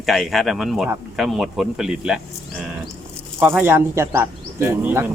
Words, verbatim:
ไก่คัดมันหมดก็หมดผลผลิตแล้วความพยายามที่จะตัดกิ่ง